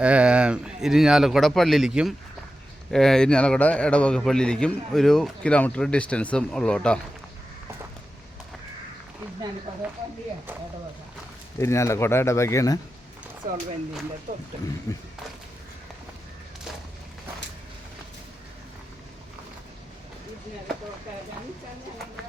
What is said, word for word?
ഇരിഞ്ഞാലക്കുട പള്ളിയിലേക്കും ഇരിഞ്ഞാലക്കുട ഇടവക പള്ളിയിലേക്കും ഒരു കിലോമീറ്റർ ഡിസ്റ്റൻസും ഉള്ളൂ കേട്ടോ. ഇരിഞ്ഞാലക്കുട ഇടവകയാണ്.